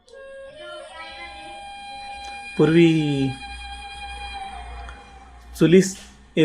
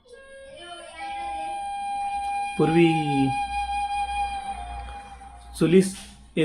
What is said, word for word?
पूर्वी चुलीस